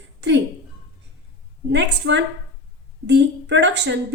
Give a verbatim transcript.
three. Next one, the production